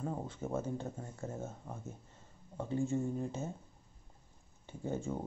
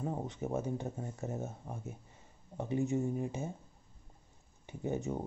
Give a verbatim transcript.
है ना, उसके बाद इंटरकनेक्ट करेगा आगे। अगली जो यूनिट है, ठीक है, जो